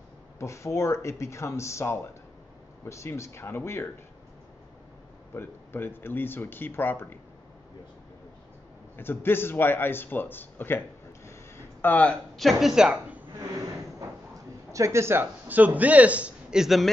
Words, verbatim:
before it becomes solid, which seems kind of weird, but it, but it, it leads to a key property. Yes, it does. And so this is why ice floats. Okay, uh, check this out. Check this out. So this is the